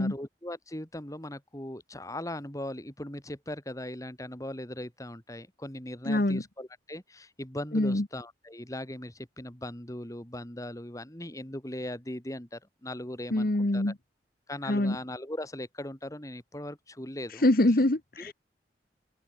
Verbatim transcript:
రోజువారీ జీవితంలో మనకు చాలా అనుభవాలు ఇప్పుడు మీరు చెప్పారు కదా! ఇలాంటి అనుభవాలు ఎదురైతా ఉంటాయి. కొన్ని నిర్ణయాలు అవును. తీసుకోవాలంటే హ్మ్. ఇబ్బందులొస్తా ఉంటాయి. ఇలాగే మీరు చెప్పిన బంధువులు, బంధాలు ఇవన్నీ ఎందుకులే అది ఇది అంటారు. హ్మ్. నలుగురేమనుకుంటారని. కానీ నలుగు అవును. ఆ నలుగురు అసలెక్కడుంటారో నేను ఇప్పటి వరకు చూడలేదు.